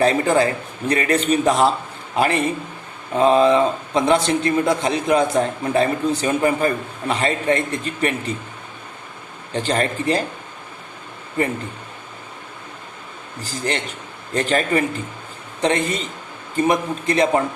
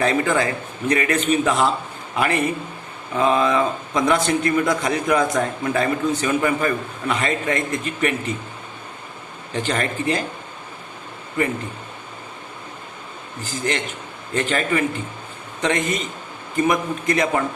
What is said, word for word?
Diameter आहे, म्हणजे radius होईल दहा आणि पंधरा सेंटीमीटर खाली तळाचा आहे, म्हणजे डायमीटर होईल सेवन पॉईंट फाईव्ह आणि हाईट आहे त्याची ट्वेंटी. त्याची हाईट किती आहे? Twenty. This is H. H आहे ट्वेंटी. तर ही किंमत पुट केली आपण